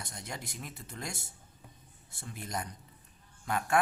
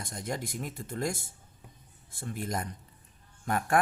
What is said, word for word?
saja di sini ditulis sembilan. Maka